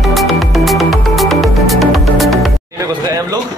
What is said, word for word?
घुस गए हम लोग